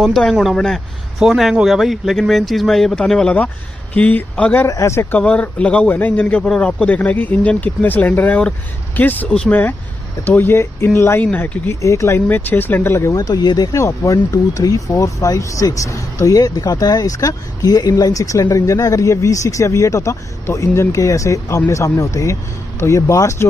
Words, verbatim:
Phone तो hang होना बना है, फ़ोन हैंग हो गया भाई। लेकिन मेन चीज़ मैं ये बताने वाला था कि अगर ऐसे कवर लगा हुआ है ना इंजन के ऊपर और आपको देखना है कि इंजन कितने सिलेंडर है और किस उसमें है, तो ये इन लाइन है क्योंकि एक लाइन में छह सिलेंडर लगे हुए हैं। तो ये देख रहे हो आप one two three four five six, तो ये दिखाता है इसका कि ये in line six cylinder engine है। अगर ये वी सिक्स या वी एट होता तो इंजन के ऐसे आमने सामने होते हैं। तो ये बार्स जो